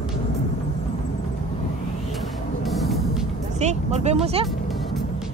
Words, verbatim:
¿Sí? ¿Volvemos ya?